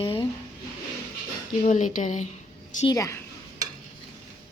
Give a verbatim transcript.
কি বলে এটারে চিরা